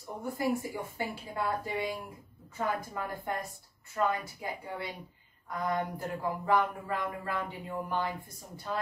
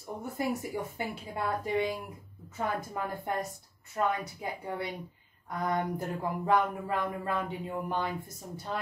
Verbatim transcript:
all the things that you're thinking about doing, trying to manifest, trying to get going, um, that have gone round and round and round in your mind for some time.